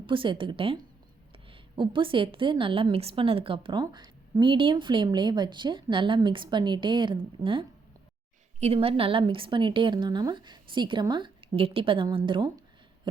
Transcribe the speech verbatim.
உப்பு சேர்த்துக்கிட்டேன். உப்பு சேர்த்து நல்லா மிக்ஸ் பண்ணதுக்கப்புறம் மீடியம் ஃப்ளேம்லேயே வச்சு நல்லா மிக்ஸ் பண்ணிகிட்டே இருங்க. இது மாதிரி நல்லா மிக்ஸ் பண்ணிகிட்டே இருந்தோம்னா சீக்கிரமாக கெட்டி பதம் வந்துடும்.